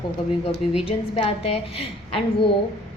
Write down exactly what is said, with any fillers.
कभी कभी विजन्स पे आता है एंड वो